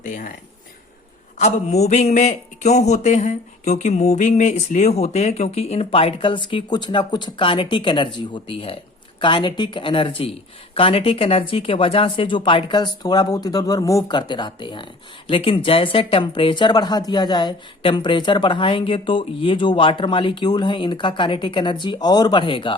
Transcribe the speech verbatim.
होते हैं। अब मूविंग में क्यों होते हैं? क्योंकि मूविंग में इसलिए होते हैं क्योंकि इन पार्टिकल्स की कुछ ना कुछ काइनेटिक एनर्जी होती है। काइनेटिक एनर्जी काइनेटिक एनर्जी के वजह से जो पार्टिकल्स थोड़ा बहुत इधर उधर मूव करते रहते हैं, लेकिन जैसे टेम्परेचर बढ़ा दिया जाए, टेम्परेचर बढ़ाएंगे तो ये जो वाटर मॉलिक्यूल है इनका काइनेटिक एनर्जी और बढ़ेगा।